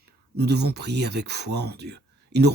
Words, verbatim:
Nous devons prier avec foi en Dieu. Il nous